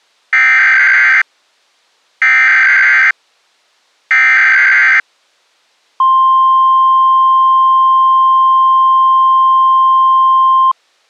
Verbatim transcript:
(no speech)